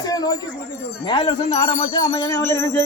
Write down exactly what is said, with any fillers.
மேல சொந்த ஆட மாட்டோம். நம்ம என்ன